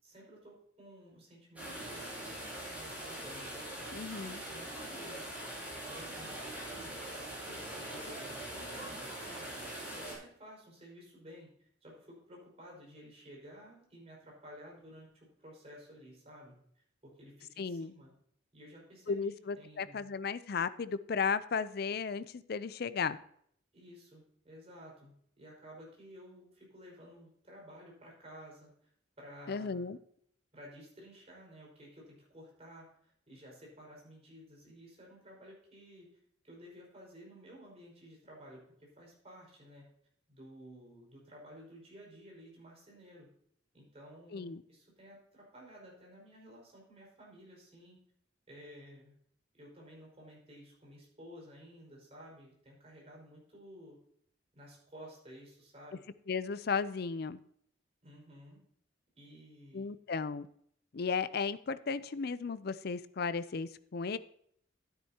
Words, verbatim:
sempre eu tô com um sentimento. Uhum. Faço um serviço bem, só que eu fico preocupado de ele chegar e me atrapalhar durante o processo ali, sabe? Porque ele fica em Sim. cima. E eu já Por percebi isso que você quer tem fazer mais rápido pra fazer antes dele chegar. Isso, exato. E acaba que eu fico levando trabalho para casa, para Aham. para destrinchar, né, o que que eu tenho que cortar e já separar as medidas. E isso era um trabalho que que eu devia fazer no meu ambiente de trabalho, porque faz parte, né, do do trabalho do dia a dia ali de marceneiro. Então, Sim. isso tem atrapalhado até na minha relação com minha família, assim. Eh, eu também não comentei isso com minha esposa ainda, sabe. Tenho carregado muito nas costas isso, sabe. Esse peso sozinho. Uhum. E Então, e é é importante mesmo você esclarecer isso com ele